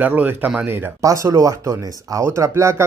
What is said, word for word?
de esta manera. Paso los bastones a otra placa